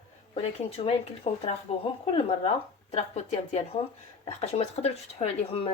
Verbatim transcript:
ولكن نتوما يمكن لكم تراقبوهم كل مره، تراقبوا الطياب ديالهم، لحقاش ما تقدروا تفتحوا عليهم